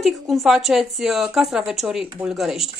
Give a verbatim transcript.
Cum faceți castraveciorii bulgărești.